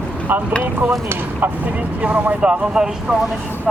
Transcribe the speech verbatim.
Андрій Коломій, активіст Євромайдану, заарештований шістнадцятого